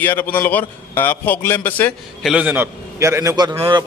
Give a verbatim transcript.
ইয়াত আপোনালোকৰ fog lamp আছে হেলোজেনত ইয়াৰ এনেকুৱা ধৰণৰ